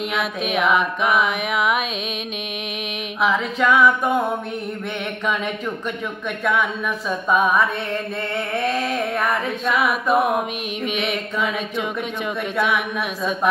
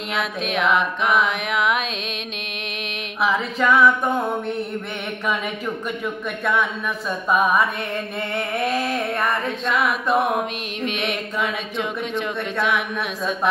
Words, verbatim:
ਤੇ ਆਕਾ ਆਏ ਨੇ। ਅਰਸ਼ਾਂ ਤੋਂ ਵੀ ਵੇਖਣ ਚੁੱਕ ਚੁੱਕ ਚੰਨ ਸਿਤਾਰੇ ਨੇ। ਅਰਸ਼ਾਂ ਤੋਂ ਵੀ ਵੇਖਣ ਚੁੱਕ ਚੁੱਕ ਚੰਨ ਸਿਤਾਰੇ